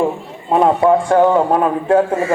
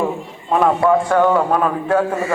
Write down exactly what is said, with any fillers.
మన పాఠశాలలో మన విద్యార్థులుగా